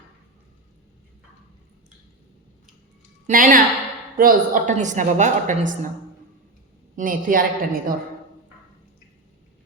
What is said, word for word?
নাই না রোজ ওরটা নিস না বাবা, ওরটা নিস না, নে তুই আরেকটা নে ধর।